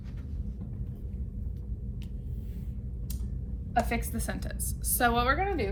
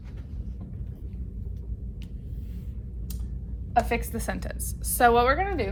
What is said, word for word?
affix the sentence. So what we're gonna do